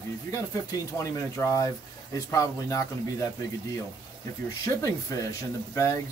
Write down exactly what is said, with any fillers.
If you got a fifteen, twenty minute drive, it's probably not going to be that big a deal. If you're shipping fish and the bags